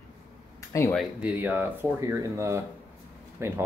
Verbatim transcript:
Anyway, the uh, floor here in the main hall